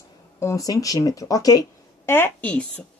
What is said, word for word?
um centímetro, ok? É isso.